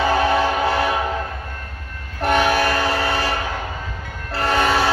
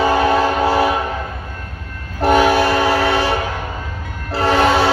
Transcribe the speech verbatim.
(no speech)